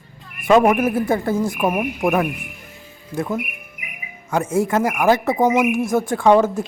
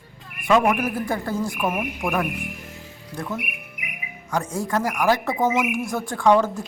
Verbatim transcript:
সব হোটেলে কিন্তু একটা জিনিস কমন, প্রধান দেখুন। আর এইখানে আর একটা কমন জিনিস হচ্ছে খাবারের দিক